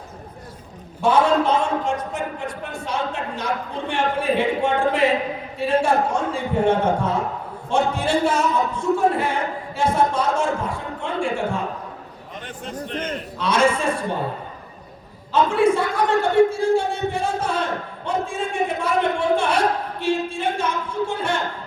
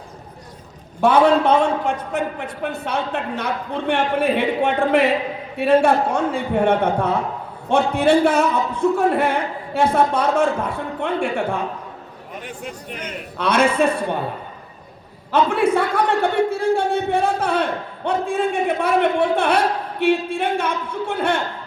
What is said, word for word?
बावन बावन पचपन पचपन साल तक नागपुर में अपने हेडक्वार्टर में तिरंगा कौन नहीं फहराता था, और तिरंगा अपशुकन है ऐसा बार बार भाषण कौन देता था? आरएसएस वाला। अपनी शाखा में कभी तिरंगा नहीं फहराता है और तिरंगे के बारे में बोलता है कि तिरंगा अपशुकन है।